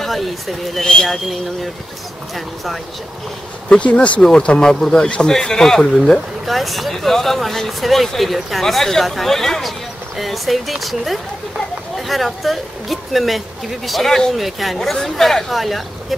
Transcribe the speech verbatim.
daha iyi seviyelere geldiğine inanıyoruz kendimiz ayrıca. Peki nasıl bir ortam var burada Çamlık Futbol Kulübü'nde? Gayet sıcak bir ortam var. Hani severek geliyor kendisi de zaten Kıvanç. Ee, sevdiği için de her hafta gitmeme gibi bir şey olmuyor kendisi. Hala hep